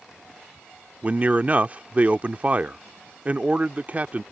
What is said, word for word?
When near enough, they opened fire, and ordered the captain